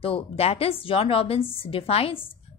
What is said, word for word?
So that is, John Robbins defines